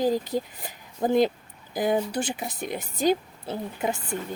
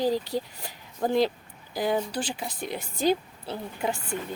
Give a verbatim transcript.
Які вони дуже красиві. Ось ці красиві.